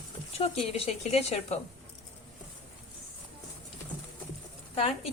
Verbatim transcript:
Çok iyi bir şekilde çırpın. Ben